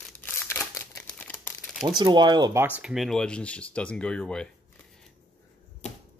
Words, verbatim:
Once in a while, a box of Commander Legends just doesn't go your way.